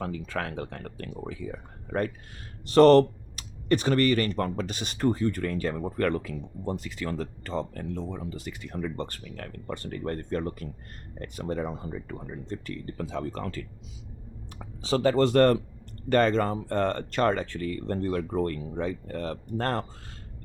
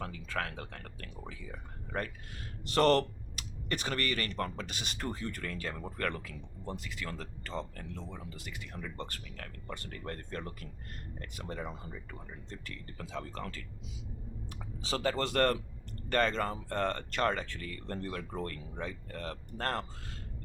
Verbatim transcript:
corresponding triangle kind of thing over here, right? So it's going to be range bound, but this is too huge range. I mean, what we are looking one sixty on the top and lower on the sixty, one hundred bucks swing. I mean, percentage wise, if we are looking at somewhere around one hundred to one hundred fifty, depends how you count it. So that was the diagram uh, chart actually when we were growing, right? Uh, now